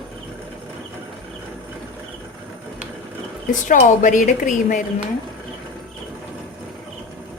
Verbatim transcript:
സ്ട്രോബെറിയുടെ ക്രീമായിരുന്നു.